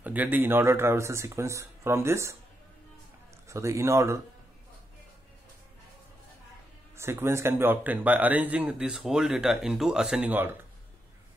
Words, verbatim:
get the in order traversal sequence from this. So the in order sequence can be obtained by arranging this whole data into ascending order.